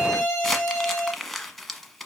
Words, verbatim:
(no speech)